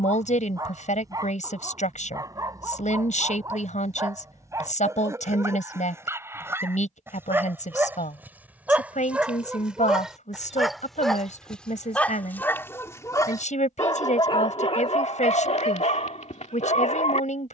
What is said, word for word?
molded in prophetic grace of structure, slim, shapely haunches, a supple, tendinous neck, the meek, apprehensive skull. His acquaintance in Bath was still uppermost with Missus Allen, and she repeated it after every fresh proof, which every morning